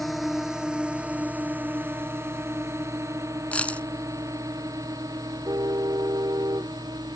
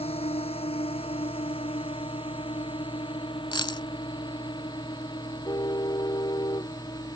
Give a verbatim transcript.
(no speech)